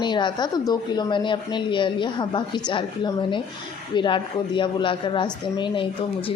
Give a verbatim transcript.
नहीं रहा था, तो दो किलो मैंने अपने लिए लिया। हाँ, बाकी चार किलो मैंने विराट को दिया बुलाकर रास्ते में ही, नहीं तो मुझे